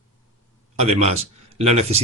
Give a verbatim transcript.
Además, la necesidad